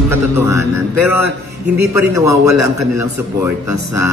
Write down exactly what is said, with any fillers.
katotohanan. Pero hindi pa rin nawawala ang kanilang suporta sa